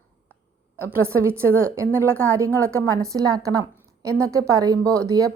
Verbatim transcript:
പ്രസവിച്ചത് എന്നുള്ള കാര്യങ്ങളൊക്കെ മനസ്സിലാക്കണം എന്നൊക്കെ പറയുമ്പോൾ ദിയ